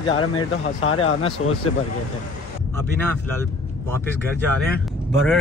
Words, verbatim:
यार मेरे तो सारे आना सोच से भर गए थे। अभी ना फिलहाल वापस घर जा रहे हैं। बर्गर